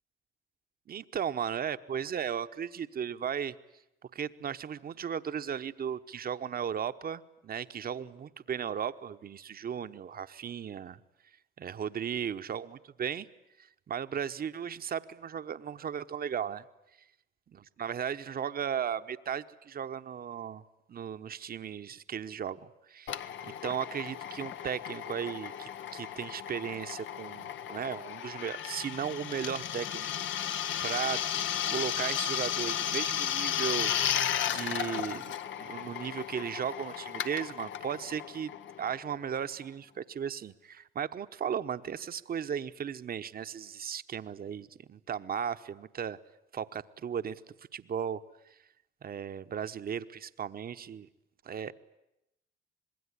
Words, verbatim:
Então, mano, é, pois é, eu acredito, ele vai, porque nós temos muitos jogadores ali do que jogam na Europa, né, que jogam muito bem na Europa, Vinícius Júnior, Rafinha, é, Rodrigo, jogam muito bem, mas no Brasil a gente sabe que não joga, não joga tão legal, né? Na verdade, não joga metade do que joga no, no- nos times que eles jogam. Então, eu acredito que um técnico aí que, que tem experiência com, né, um dos melhores, se não o melhor técnico para colocar esses jogadores no mesmo nível de, no nível que eles jogam no time deles, mano, pode ser que haja uma melhora significativa assim. Mas como tu falou, mano, tem essas coisas aí, infelizmente, né? Esses esquemas aí de muita máfia, muita falcatrua dentro do futebol é, brasileiro, principalmente. É,